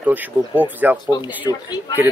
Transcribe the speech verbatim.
того, щоб Бог взяв повністю керівництво.